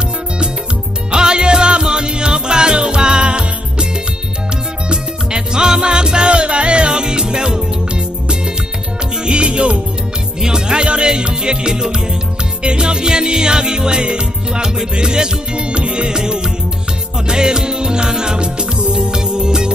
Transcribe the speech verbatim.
Oyè ọmọnìyàn gbàrò wá. Ẹ̀tàn máa pẹ́ òrà ẹ̀rọ mi pẹ́ o. Iyò èèyàn káyọ̀rọ̀ èèyàn kéèké lóye. Èèyàn fi ẹni àríwẹ̀ yẹ tó agbègbè lẹ́sùkú yẹ o. Ọ̀nà èrú nana o.